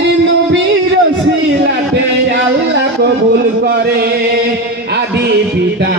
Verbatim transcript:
নবীর ওসিলাতে আল্লাহ কবুল করে। আদি পিতা